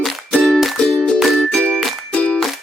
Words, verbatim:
(no speech)